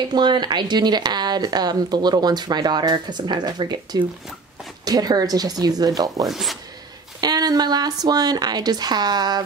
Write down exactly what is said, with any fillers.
one. I do need to add um, the little ones for my daughter because sometimes I forget to get her to just use the adult ones. And in my last one, I just have